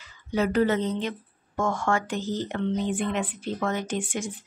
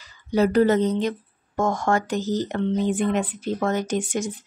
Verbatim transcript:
लड्डू लगेंगे। बहुत ही amazing recipe, बहुत ही टेस्टी